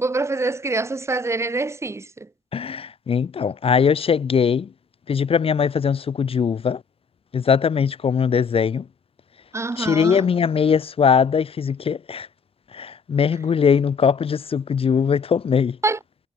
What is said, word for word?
Vou para fazer as crianças fazerem exercício. Então, aí eu cheguei, pedi pra minha mãe fazer um suco de uva, exatamente como no desenho. Tirei a Aham. minha meia suada e fiz o quê? Mergulhei num copo de suco de uva e tomei.